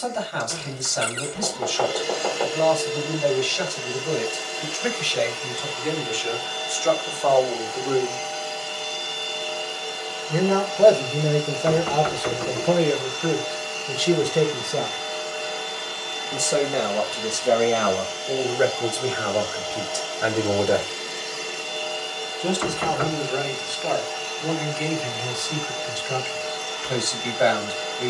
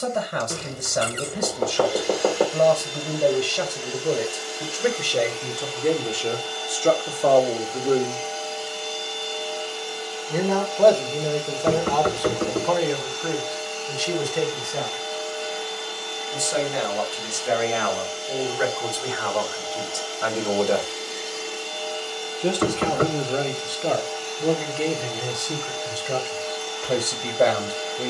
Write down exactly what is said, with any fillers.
Outside the house came the sound of a pistol shot. The glass of the window was shattered with a bullet, which ricocheted from the top of the embrasure, struck the far wall of the room. Near Mount Pleasant, he met a Confederate officer with a party of recruits, and she was taken south. And so now, up to this very hour, all the records we have are complete and in order. Just as Calhoun was ready to start, Morgan gave him his secret instructions. Closely bound, we